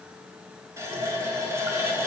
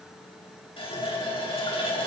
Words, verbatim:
(no speech)